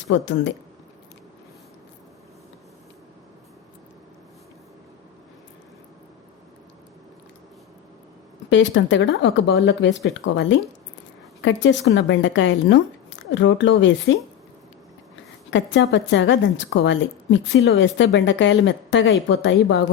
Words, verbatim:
పోతుంది. పేస్ట్ అంతా కూడా ఒక బౌల్లోకి వేసి పెట్టుకోవాలి. కట్ చేసుకున్న బెండకాయలను రోట్లో వేసి కచ్చా పచ్చాగా దంచుకోవాలి. మిక్సీలో వేస్తే బెండకాయలు మెత్తగా అయిపోతాయి, బాగు